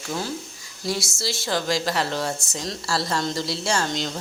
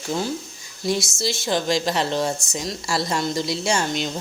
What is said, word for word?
নিশ্চয়ই সবাই ভালো আছেন। আলহামদুলিল্লাহ আমিও